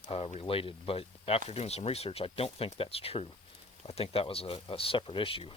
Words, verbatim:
uh, related, but after doing some research, I don't think that's true. I think that was a, a separate issue.